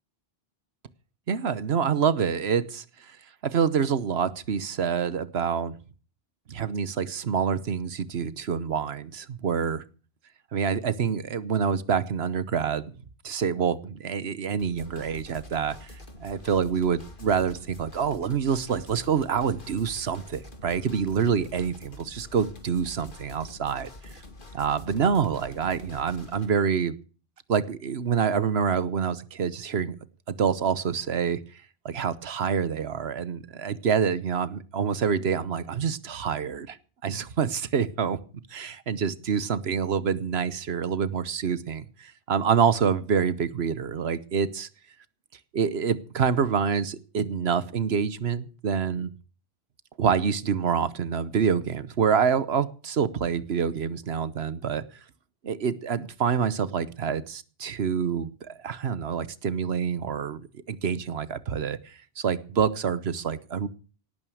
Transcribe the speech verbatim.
Yeah, no, I love it. It's I feel like there's a lot to be said about having these, like, smaller things you do to unwind where I mean, I I think, eh, when I was back in undergrad, to say well, a any younger age at that, I feel like we would rather think like, "Oh, let me just, like let's go out and do something," right? It could be literally anything. Let's just go do something outside. Uh, but no, like, I you know, I'm I'm very like, eh, when I I remember I when I was a kid, just hearing adults also say, like, how tired they are, and I get it, you know, I'm almost every day, I'm like, "I'm just tired. I just wanna stay home and just do something a little bit nicer, a little bit more soothing." Um, I'm also a very big reader, like, it's it it kind of provides enough engagement than what I used to do more often, uh, video games, where I'll I'll still play video games now and then, but it it I find myself like that, it's too, I don't know, like, stimulating or engaging, like I put it. It's like books are just like a